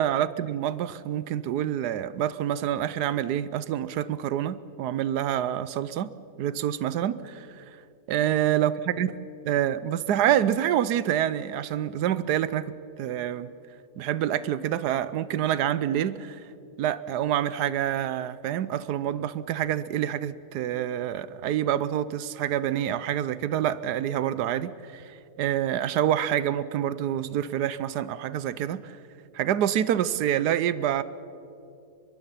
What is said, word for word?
علاقتي بالمطبخ ممكن تقول آه، بدخل مثلا اخر اعمل ايه، اسلق شويه مكرونه واعمل لها صلصه ريد صوص مثلا. آه لو في حاجه، آه بس حاجه بس حاجه بسيطه يعني، عشان زي ما كنت قايل لك انا كنت آه بحب الاكل وكده، فممكن وانا جعان بالليل لا اقوم اعمل حاجه، فاهم؟ ادخل المطبخ ممكن حاجه تتقلي، حاجه تت... آه، اي بقى بطاطس، حاجه بانيه او حاجه زي كده، لا اقليها برضو عادي. آه، اشوح حاجه، ممكن برضو صدور فراخ مثلا او حاجه زي كده. حاجات بسيطه بس لا ايه بقى.